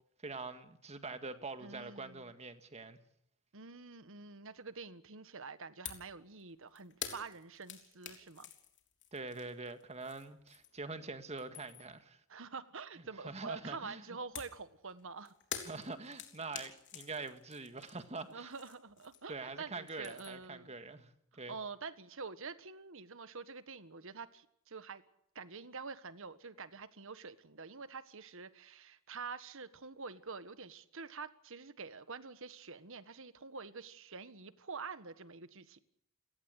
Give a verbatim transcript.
非常直白的暴露在了观众的嗯面前。嗯嗯，那这个电影听起来感觉还蛮有意义的，很发人深思，是吗？对对对，可能结婚前适合看一看。怎么我看完之后会恐婚吗？那应该也不至于吧？对，还是但的确，看个人，还是看个嗯。人。对，哦，但的确，我觉得听你这么说，这个电影，我觉得它挺就还感觉应该会很有，就是感觉还挺有水平的，因为它其实它是通过一个有点悬就是它其实是给了观众一些悬念，它是一通过一个悬疑破案的这么一个剧情。